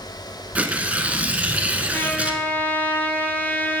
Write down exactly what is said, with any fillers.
(no speech)